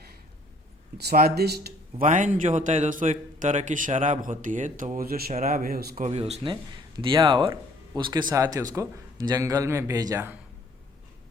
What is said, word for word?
स्वादिष्ट वाइन जो होता है दोस्तों एक तरह की शराब होती है, तो वो जो शराब है उसको भी उसने दिया और उसके साथ ही उसको जंगल में भेजा।